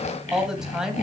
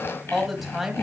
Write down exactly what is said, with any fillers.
all the time.